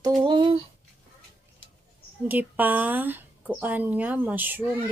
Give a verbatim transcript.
atong gipa kuan nga mushroom